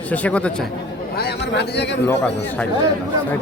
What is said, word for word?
শেষে কত চাই? লোক আছে ষাট টাকা।